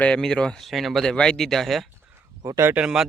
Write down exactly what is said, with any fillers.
મિત્રો એને બધે વાઈ દીધા છે રોટાવેટર માં